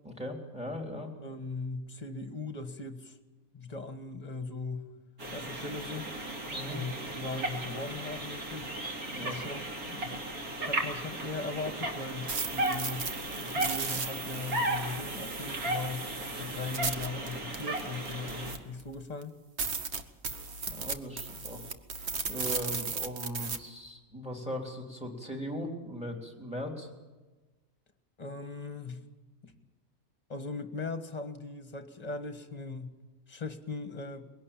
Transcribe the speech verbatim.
Okay, ja, ja. Ähm, C D U, dass sie jetzt wieder an äh, so erster Stelle sind, ähm, die Wahlen gewonnen haben, wirklich. Ja, schon, hat man schon eher erwartet, weil die Regierung hat ja drei Jahre akzeptiert und mir hat das nicht so gefallen. Ja, das stimmt auch. Ähm, und was sagst du zur C D U mit Merz? Ähm, also mit Merz haben die, sag ich ehrlich, einen schlechten äh,